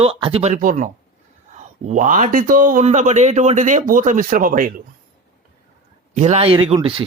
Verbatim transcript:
అతి పరిపూర్ణం. వాటితో ఉండబడేటువంటిదే భూత మిశ్రమ బయలు. ఇలా ఎరిగుండి